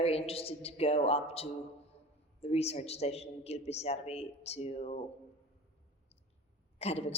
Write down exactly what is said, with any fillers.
very interested to go up to the research station in Kilpisjärvi to kind of